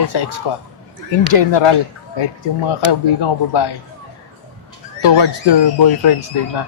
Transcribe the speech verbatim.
sa ex ko, in general, kahit yung mga kaibigan ko babae, towards the boyfriends din na